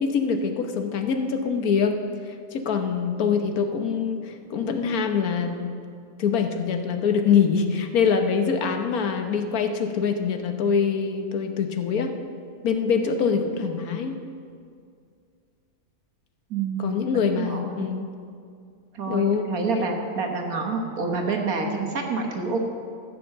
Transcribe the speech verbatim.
hy sinh được cái cuộc sống cá nhân cho công việc. Chứ còn tôi thì tôi cũng cũng vẫn ham là thứ Bảy Chủ nhật là tôi được nghỉ. Nên là mấy dự án mà đi quay chụp thứ Bảy Chủ nhật là tôi tôi từ chối á. Bên bên chỗ tôi thì cũng thoải mái. Có những người mà ừ. Thôi, Ừ. thấy là bà bà bà ngỏ. Ủa mà bên bà danh sách mọi thứ ok